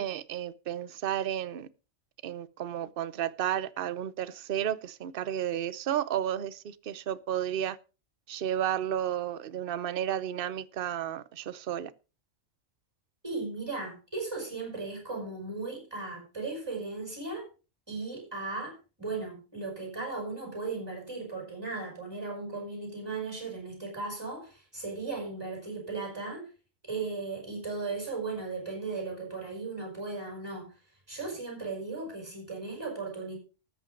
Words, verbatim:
eh, pensar en, en cómo contratar a algún tercero que se encargue de eso, o vos decís que yo podría llevarlo de una manera dinámica yo sola? Y mira, eso siempre es como muy a preferencia y a, bueno, lo que cada uno puede invertir, porque nada, poner a un community manager en este caso sería invertir plata eh, y todo eso, bueno, depende de lo que por ahí uno pueda o no. Yo siempre digo que si tenés la oportunidad